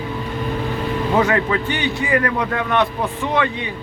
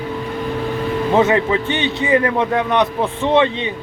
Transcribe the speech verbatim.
Може й по тій кинемо, де в нас по сої.